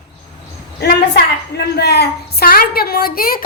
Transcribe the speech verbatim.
நம்ம நம்ம சாப்பிடும் போது